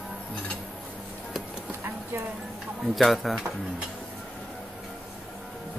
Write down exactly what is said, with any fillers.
ừ. Ăn chơi không ăn chơi thôi. Ừ.